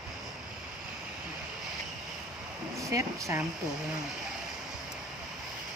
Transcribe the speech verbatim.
เซตสามตัว